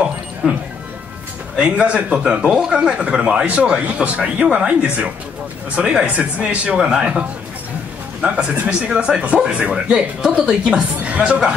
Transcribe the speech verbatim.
うん、エンガジェットってのはどう考えたってこれもう相性がいいとしか言いようがないんですよ。それ以外説明しようがない。なんか説明してくださいと先生これ。いやいやとっとと行きます。行きましょうか。